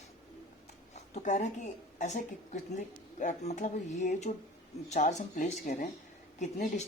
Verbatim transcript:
तो कह रहे हैं कि ऐसे कि, कितने मतलब ये जो चार्ज हम प्लेस कर रहे हैं कितने